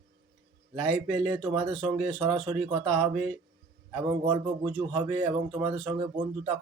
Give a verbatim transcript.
live এলে তোমাদের সঙ্গে সরাসরি কথা হবে এবং গল্প গুজব হবে এবং তোমাদের সঙ্গে বন্ধুতা